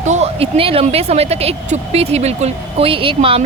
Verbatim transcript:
तो इतने लंबे समय तक एक चुप्पी थी, बिल्कुल कोई एक मामला